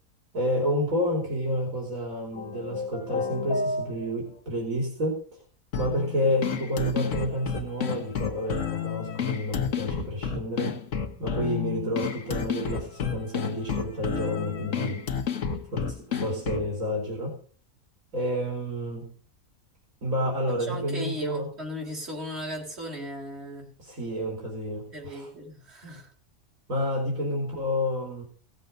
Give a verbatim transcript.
Eh, ho un po' anche io la cosa mh, dell'ascoltare sempre le stesse play- playlist, ma perché tipo quando parto una canzone nuova dico, "Ah, vabbè, non la conosco, quindi non mi piace a prescindere, ma poi mi ritrovo a ascoltare magari la stessa canzone dieci volte al giorno, quindi forse, forse esagero. Ehm, ma allora, Faccio anche dipende un io, po'. quando mi fisso con una canzone Sì, è un è casino. terribile. Ma dipende un po'.